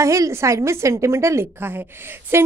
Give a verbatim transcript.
है, साइड में सेंटीमीटर लिखा है।